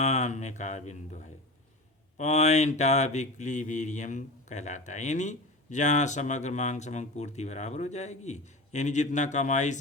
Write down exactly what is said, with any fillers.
साम्य का बिंदु है, पॉइंट ऑफ इक्विलिब्रियम कहलाता है। यानी जहाँ समग्र मांग समग्र पूर्ति बराबर हो जाएगी, यानी जितना कमाई